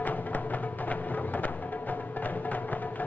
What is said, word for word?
(no speech)